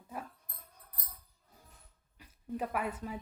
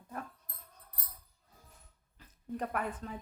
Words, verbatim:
ఇంకా పాయసం అయితే